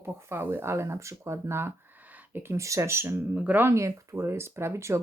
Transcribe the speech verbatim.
pochwały, ale na przykład na jakimś szerszym gronie, który sprawi Ci